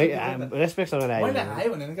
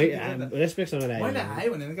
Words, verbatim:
respect सँगले आयो मैले high भनेर